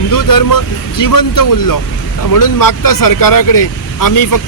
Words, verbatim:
हिंदू धर्म जिवंत उरलो म्हणून मागता सरकारा कडेन आमी फक्त